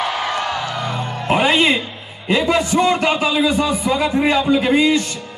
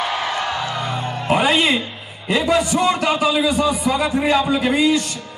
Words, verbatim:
और आइए एक बार जोरदार तालियों के साथ स्वागत करिए आप लोग के बीच